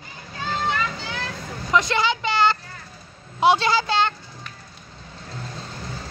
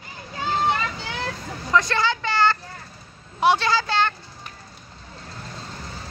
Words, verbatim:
Push your head back. Hold your head back.